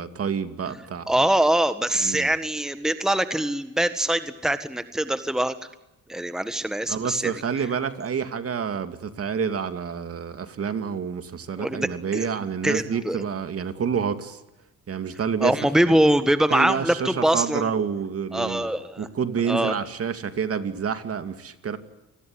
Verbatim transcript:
طيب بقى بتاع اه اه بس مم. يعني بيطلع لك الباد سايد بتاعت انك تقدر تبقى هاكر. يعني معلش انا اه اسف بس بس يعني خلي بالك اي حاجة بتتعرض على افلام او مسلسلات واخدك اجنبية عن الناس دي كده. بتبقى يعني كله هوكس. يعني مش ده اللي هم بيحصل. بيبقوا بيبقى تلاقي بقى معاهم لابتوب الشاشة خضراء اصلا. وال- اه والكود بينزل على اه الشاشة كده بيتزحلق، مفيش الكلام.